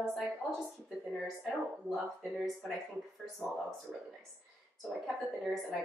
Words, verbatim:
I was like, I'll just keep the thinners. I don't love thinners, but I think for small dogs they're really nice. So I kept the thinners and I